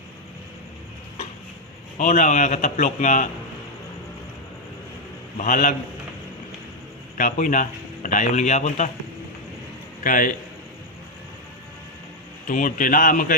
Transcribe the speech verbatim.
O na mga kataplok nga bahalag kapoy na padayon lang yapon ta kay tungod kay naa man kay